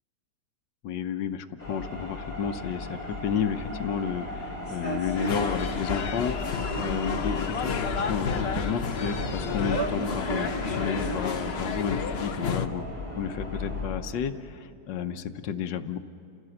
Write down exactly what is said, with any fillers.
Oui, oui, oui, mais je comprends je comprends parfaitement. C'est c'est un peu pénible effectivement le, heu, le désordre avec les enfants. Heu, et et toi tu tu concrètement tu dirais que tu passes combien de temps par, heu, semaine, par, heu, par jour? Même si tu dis que voilà, vous vous ne le faites peut-être pas assez, heu, mais c'est peut-être déjà beaucoup?